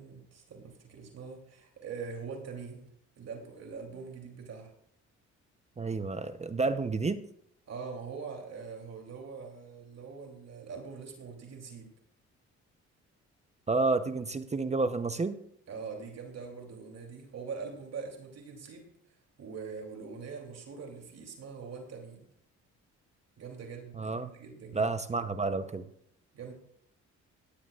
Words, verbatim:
استنى افتكر اسمها. آه، هو انت مين، الألب- الالبوم الجديد بتاعها. ايوه، ده ألبوم جديد. اه ما هو آه، هو اللي هو اللي هو الالبوم اللي اسمه تيجي نسيب. اه، تيجي نسيب تيجي نجيبها في النصيب. اه دي جامده قوي برضه الاغنيه دي. هو بقى الالبوم بقى اسمه تيجي نسيب، و- والاغنيه المشهوره اللي فيه اسمها هو انت مين. جامده جدا جدا اه، جدا لا جدا. هسمعها بقى لو كده. جامده.